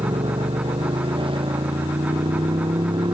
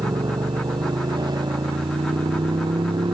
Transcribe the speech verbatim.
(no speech)